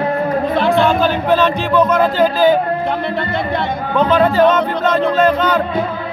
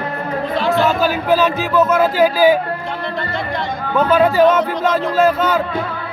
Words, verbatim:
Moussa Kaling penalty boo ko ratee de boo ko ratee waa Fimela ñu ngi lay xaar